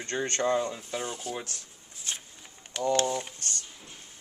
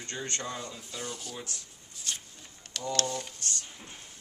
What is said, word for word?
jury trial in federal courts. All